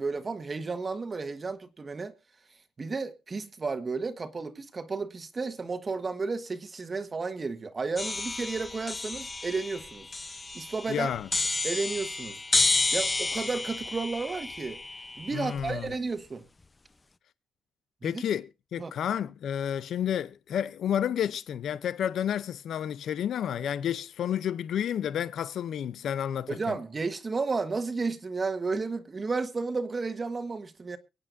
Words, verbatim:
böyle falan heyecanlandım, böyle heyecan tuttu beni. Bir de pist var, böyle kapalı pist. Kapalı pistte işte motordan böyle sekiz çizmeniz falan gerekiyor. Ayağınızı bir kere yere koyarsanız eleniyorsunuz. İstop eden eleniyorsunuz. Ya o kadar katı kurallar var ki bir hatayla hmm. eleniyorsun. Peki Kaan, e, şimdi her, umarım geçtin. Yani tekrar dönersin sınavın içeriğine ama yani geç, sonucu bir duyayım da ben kasılmayayım sen anlatırken. Hocam geçtim ama nasıl geçtim yani, böyle bir üniversite sınavında bu kadar heyecanlanmamıştım ya.